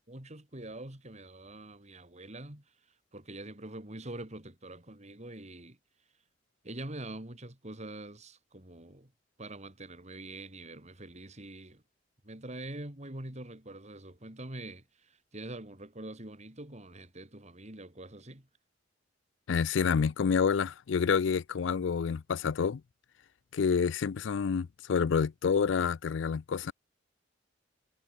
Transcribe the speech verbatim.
muchos cuidados que me daba mi abuela, porque ella siempre fue muy sobreprotectora conmigo y ella me daba muchas cosas como para mantenerme bien y verme feliz y me trae muy bonitos recuerdos de eso. Cuéntame, ¿tienes algún recuerdo así bonito con gente de tu familia o cosas así? Eh, sí, también con mi abuela. Yo creo que es como algo que nos pasa a todos, que siempre son sobreprotectoras, te regalan cosas.